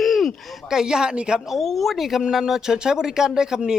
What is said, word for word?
ไก่ย่างนี่ครับโอ้นี่คำนั้นเชิญใช้บริการได้คำนี้